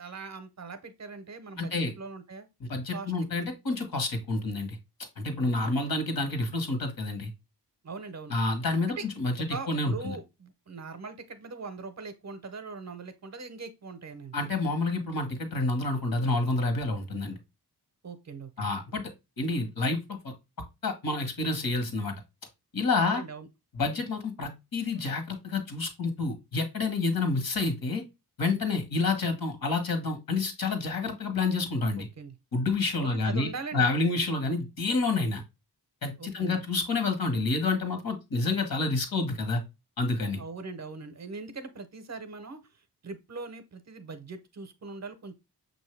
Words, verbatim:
అలా అంతలా పెట్టారంటే మన అంటే బడ్జెట్‌లోనే ఉంటాయా? బడ్జెట్‌లో కాస్ట్ ఉంటాయంటే ఎక్కువుంటాయా? కొంచెం కాస్ట్ ఎక్కువుంటుందండి. అంటే ఇప్పుడు నార్మల్ దానికి దానికి డిఫరెన్స్ ఉంటది కదండీ! అవునండి. అవును. ఆ! దాని మీద అంటే కొంచెం ఒక బడ్జెట్ ఎక్కువనే ఇప్పుడు ఉంటుంది. నార్మల్ టికెట్ మీద వంద రూపాయలు ఎక్కువుంటదా? రెండు వందలు ఎక్కువుంటదా? ఇంకా ఎక్కువుంటాయనండి? అంటే మామూలుగా ఇప్పుడు మన టికెట్ రెండు వందలు అనుకోండి. అది నాలుగు వందల యాభై అలా ఉంటుందండి. ఓకే అండి. ఓకే ఆ! అండి. బట్ ఏండి లైఫ్‌లో ప పక్కా మనం ఎక్స్‌పీరియన్స్ చేయాల్సిందన్నమాట. ఇలా అవునండి. అవును. బడ్జెట్ మాత్రం ప్రతీదీ జాగ్రత్తగా చూసుకుంటూ, ఎక్కడైనా ఏదైనా మిస్ అయితే వెంటనే ఇలా చేద్దాం, అలా చేద్దాం అనేసి చాలా జాగ్రత్తగా ప్లాన్ చేసుకుంటామండి. ఓకే అండి. ఫుడ్ విషయంలో అవునండి. గాని, అదుండాలండి. ట్రావెలింగ్ విషయంలో గాని, దేనిలోనైనా ఓకే ఖచ్చితంగా అండి. చూసుకొనే వెళ్తామండి. లేదు అంటే మాత్రం నిజంగా చాలా రిస్క్ అవుద్ది కదా! అందుకని. అవునండి. అవునండి. ఎందుకంటే ప్రతిసారి మనం ట్రిప్‌లోని ప్రతీదీ బడ్జెట్ చూసుకొనుండాలి. కొం